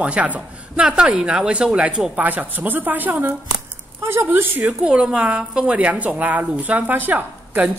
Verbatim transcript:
往下走。那到底拿微生物来做发酵，什么是发酵呢？发酵不是学过了吗？分为两种啦，乳酸发酵跟